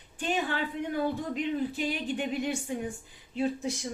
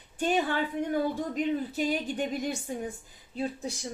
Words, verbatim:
T harfinin olduğu bir ülkeye gidebilirsiniz yurt dışına.